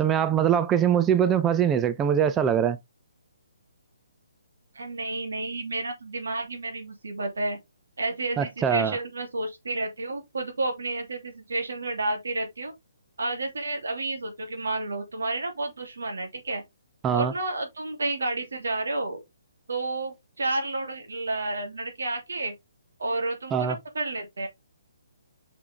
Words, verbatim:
में आप मतलब आप किसी मुसीबत में फंस ही नहीं सकते, मुझे ऐसा लग रहा है। नहीं नहीं, मेरा तो दिमाग ही मेरी मुसीबत है। ऐसी ऐसी अच्छा। सिचुएशंस में सोचती रहती हूँ, खुद को अपनी ऐसी ऐसी सिचुएशंस में डालती रहती हूँ। अ, जैसे अभी ये सोचो कि मान लो तुम्हारे ना बहुत दुश्मन है, ठीक है। और हाँ। ना तुम कहीं गाड़ी से जा रहे हो, तो चार लोग ल- लड़के आके और तुमको ना हाँ। पकड़ लेते हैं।